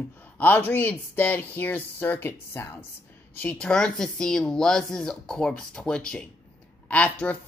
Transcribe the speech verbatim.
Audrey instead hears circuit sounds. She turns to see Luz's corpse twitching. After a